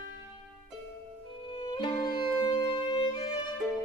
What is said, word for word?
(no speech)